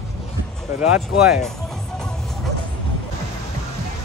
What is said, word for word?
रात को है।